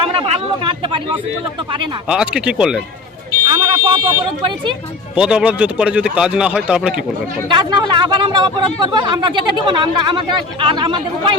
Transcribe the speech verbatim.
আমরা ভালো লোক হাঁটতে পারি, অসুস্থ লোক তো পারে না। আজকে কি করলেন? আমরা পথ অবরোধ করেছি। পথ অবরোধ যদি করে যদি কাজ না হয় তারপরে কি করবেন? কাজ না হলে আবার আমরা অবরোধ করব, আমরা যেতে দিব না, আমরা আমাদের আর আমাদের উপায়